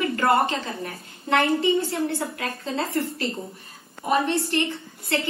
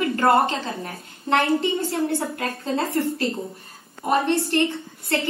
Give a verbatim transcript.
Draw क्या करना है, नाइन्टी में से हमने सब्ट्रैक्ट करना है फिफ्टी को। Always take second